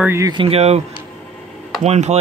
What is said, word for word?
Or you can go one place.